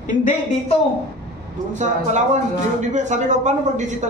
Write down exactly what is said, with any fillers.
Hindi, dito. Doon sa Palawan. Sabi ko, paano pag digital